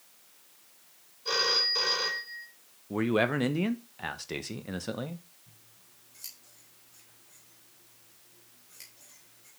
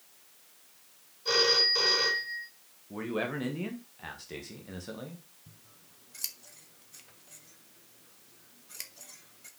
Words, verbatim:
Were you ever an Indian? Asked Stacy innocently.